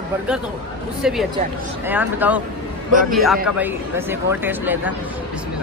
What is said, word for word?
Burger तो उससे भी अच्छा है। यान बताओ बाकी आपका भाई वैसे एक और टेस्ट लेता है।